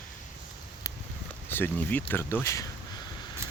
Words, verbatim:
Сьогодні вітер, дощ.